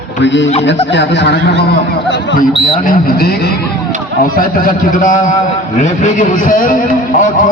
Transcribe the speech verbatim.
Vì nhất kia tu sana nama pilihan ini, outside pasal kita referee Hussein.